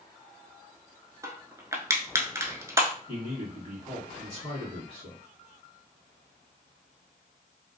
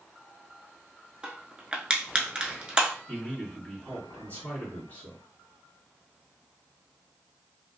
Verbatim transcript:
He needed to be helped in spite of himself.